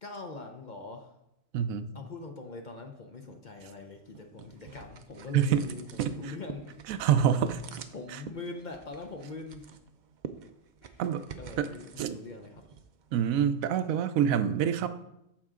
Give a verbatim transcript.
ก้าวหลังเหรออือฮึเอาพูดตรงๆเลยตอนนั้นผมไม่สนใจอะไรเลยกิจกรรมกิจกรรมผมก็เลยผมไม่รู้เรื่องผมมึนอะตอนนั้นผมมึนอ้าวก็เลยไม่รู้เรื่องเลยครับอืมแปลว่าแปลว่าคุณแฮมไม่ได้เข้า